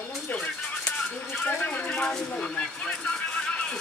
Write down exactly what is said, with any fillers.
Hindi kayo, hindi